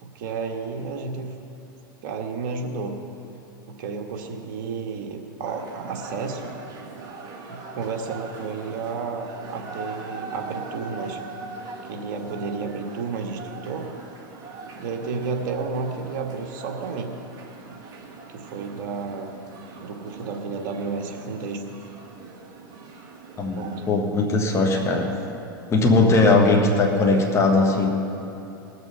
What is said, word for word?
Porque aí a gente, aí me ajudou, porque aí eu consegui acesso, conversando com ele, a, a ter, abrir turmas, que ele poderia abrir turmas de instrutor, e aí teve até uma que ele abriu só para mim, que foi da, do curso da A W S Foundation. Pô, muita sorte, cara. Muito bom ter alguém que tá conectado assim.